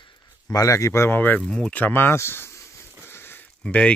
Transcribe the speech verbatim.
Vale, aquí podemos ver mucha más. Veis